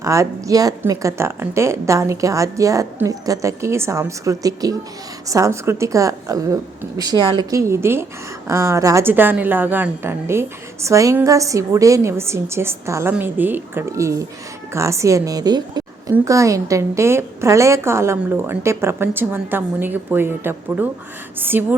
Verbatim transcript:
ఆధ్యాత్మికత అంటే దానికి ఆధ్యాత్మికతకి సాంస్కృతికి సాంస్కృతిక విషయాలకి ఇది రాజధానిలాగా అంటండి. స్వయంగా శివుడే నివసించే స్థలం ఇది ఇక్కడ ఈ కాశీ అనేది. ఇంకా ఏంటంటే ప్రళయకాలంలో అంటే ప్రపంచమంతా మునిగిపోయేటప్పుడు శివుడు